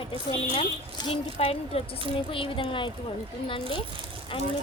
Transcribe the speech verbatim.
పెట్టేసాను మ్యామ్. దీనికి పైన వచ్చేసి మీకు ఈ విధంగా అయితే ఉంటుందండి. అండ్